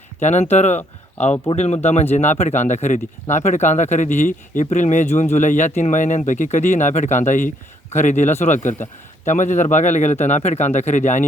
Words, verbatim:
त्यानंतर पुढील मुद्दा म्हणजे नाफेड कांदा खरेदी. नाफेड कांदा खरेदी ही एप्रिल, मे, जून, जुलै या तीन महिन्यांपैकी कधीही नाफेड कांदा ही खरेदीला सुरुवात करतात. त्यामध्ये जर बघायला गेलं तर नाफेड कांदा खरेदी आणि